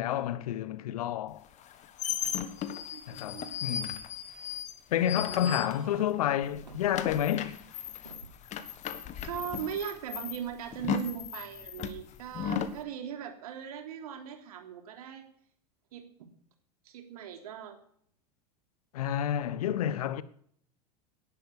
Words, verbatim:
แล้วมันคือมันคือล่อนะครับอืมเป็นไงครับคำถามทั่วๆไปยากไปไหมก็ไม่ยากแต่บางทีมันอาจจะลืมลงไปแบบนี้ก็ก็ดีที่แบบเออได้พี่บอลได้ถามหนูก็ได้คิดคิดใหม่อีกรอบอ่าเยี่ยมเลยครับ